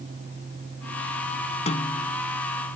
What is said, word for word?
(no speech)